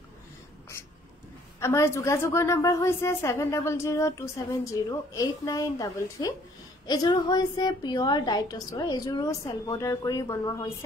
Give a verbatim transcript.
আমাৰ যোগাযোগৰ নম্বৰ হৈছে seven zero zero two seven zero eight nine three three এজোৰ হৈছে পিওর ডাইটছৰ এজোৰ সেল বৰ্ডাৰ কৰি বনোৱা হৈছে